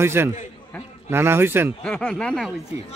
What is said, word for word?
হইছেন নানা হইছেন নানা হইছি